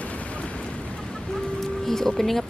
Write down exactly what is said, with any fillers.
He's opening up